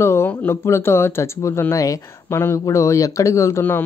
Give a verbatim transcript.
నొప్పులతో చచ్చిపోతున్నాయి. మనం ఇప్పుడు ఎక్కడికి వెళ్తున్నాం?